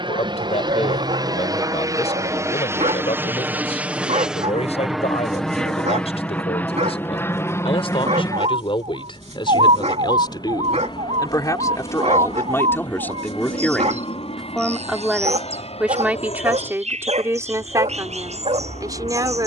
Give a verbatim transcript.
For up to that day, the men had not listened and willingly gave up commitments. The very sight of the island relaxed the Corin's discipline. Alice thought she might as well wait, as she had nothing else to do. And perhaps, after all, it might tell her something worth hearing. Form of letter, which might be trusted to produce an effect on him, and she now wrote